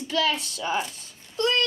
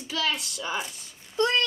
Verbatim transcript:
Bless us. Please.